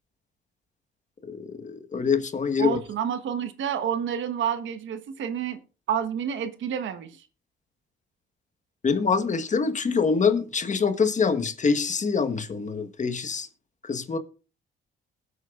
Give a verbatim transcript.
Eee, öyle hep sonra geri Olsun bakıyorum. ama sonuçta onların vazgeçmesi senin azmini etkilememiş. Benim azmimi etkilemedi çünkü onların çıkış noktası yanlış. Teşhisi yanlış onların. Teşhis kısmı